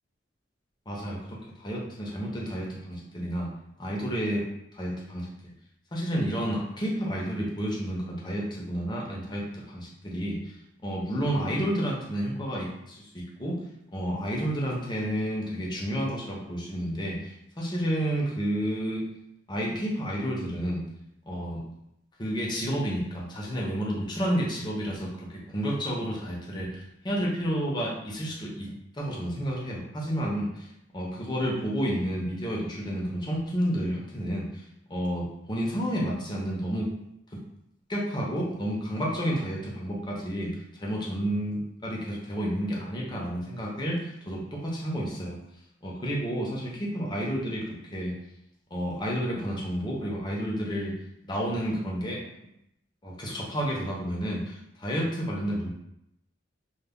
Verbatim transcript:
맞아요. 그렇게 다이어트 잘못된 다이어트 방식들이나 아이돌의 다이어트 방식들 사실은 이런 케이팝 아이돌이 보여주는 그런 다이어트 문화나 아니 다이어트 방식들이 어 물론 아이돌들한테는 효과가 있을 수 있고 어 아이돌들한테는 되게 중요한 것이라고 볼 수 있는데 사실은 그 아이 케이팝 아이돌들은 어 그게 직업이니까 자신의 외모를 노출하는 게 직업이라서 그렇게 공격적으로 다이어트를 해야 될 필요가 있을 수도 있다고 저는 생각을 해요. 하지만 어 그거를 보고 있는 미디어에 노출되는 그런 청춘들한테는 어 본인 상황에 맞지 않는 너무 급격하고 너무 강박적인 다이어트 방법까지 잘못 전달이 계속 되고 있는 게 아닐까라는 생각을 저도 똑같이 하고 있어요. 어 그리고 사실 케이팝 아이돌들이 그렇게 어 아이돌들에 관한 정보 그리고 아이돌들을 나오는 그런 게 어 계속 접하게 되다 보면은 다이어트 관련된 문